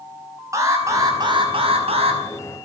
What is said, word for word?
(no speech)